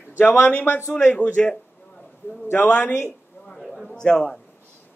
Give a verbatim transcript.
જવાનીમાં શું લખ્યું છે? જવાની જવાની